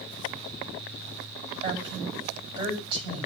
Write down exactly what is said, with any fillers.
thirteen.